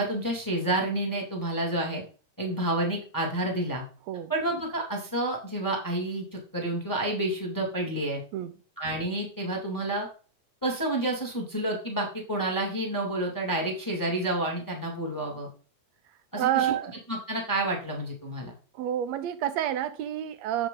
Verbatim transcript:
तुमच्या शेजारणीने तुम्हाला जो आहे, एक भावनिक आधार दिला. हो. पण मग बघा असं जेव्हा आई चक्कर येऊन किंवा आई बेशुद्ध पडली आहे हं. आणि तेव्हा तुम्हाला कसं म्हणजे असं सुचलं, की बाकी कोणालाही न बोलवता डायरेक्ट शेजारी जावं आणि त्यांना बोलवावं? अशी कशी अ, मदत मागताना काय वाटलं म्हणजे तुम्हाला? हो, म्हणजे कसं आहे ना, की अ